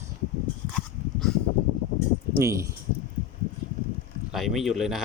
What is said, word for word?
นี่ไหลไม่หยุดเลยนะครับ